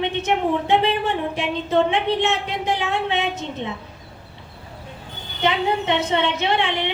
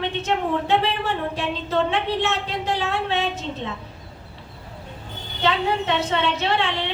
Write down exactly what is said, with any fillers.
समितीचे मुहूर्तमेढ म्हणून त्यांनी तोरणा किल्ला अत्यंत लहान वयात जिंकला. त्यानंतर स्वराज्यावर आलेले